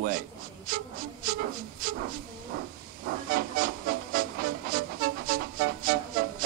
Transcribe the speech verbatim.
way.